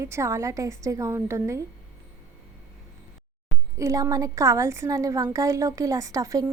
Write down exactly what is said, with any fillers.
చాలా టేస్టీగా ఉంటుంది. ఇలా మనకు కావాల్సినన్ని వంకాయల్లోకి ఇలా స్టఫింగ్